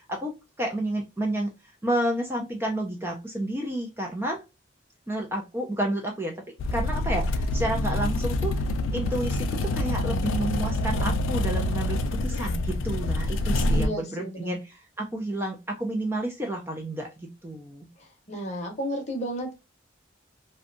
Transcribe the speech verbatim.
Aku kayak menyenge menyeng mengesampingkan logika aku sendiri karena menurut aku bukan menurut aku ya, tapi karena apa ya, secara nggak langsung tuh intuisiku tuh kayak lebih memuaskan aku dalam mengambil keputusan gitu. Nah itu sih yang Iya sih, bener-bener bener. pengen aku hilang aku minimalisir lah paling enggak gitu. Nah, aku ngerti banget